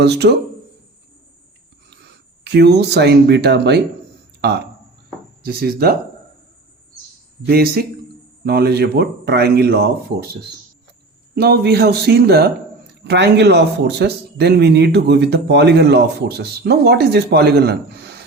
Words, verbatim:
equals to Q sin beta by R. This is the basic knowledge about triangle law of forces. Now we have seen the triangle law of forces, then we need to go with the polygon law of forces. Now what is this polygon law?